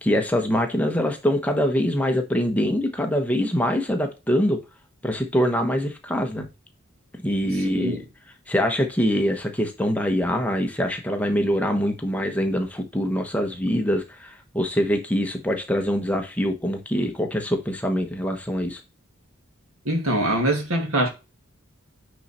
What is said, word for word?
que essas máquinas elas estão cada vez mais aprendendo e cada vez mais se adaptando para se tornar mais eficaz, né? E Sim. você acha que essa questão da I A, e você acha que ela vai melhorar muito mais ainda no futuro nossas vidas? Ou você vê que isso pode trazer um desafio? Como que, qual que é seu pensamento em relação a isso? Então, ao mesmo tempo que eu acho